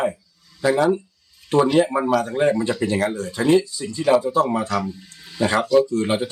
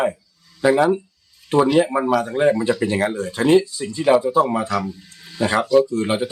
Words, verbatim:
ดังนั้นตัวนี้มันมาตั้งแรกมันจะเป็นอย่างนั้นเลยทีนี้สิ่งที่เราจะต้องมาทำนะครับก็คือเราจะ